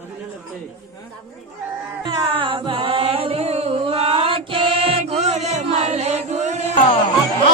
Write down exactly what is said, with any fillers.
बड़ुआ के गुड़ मल गुड़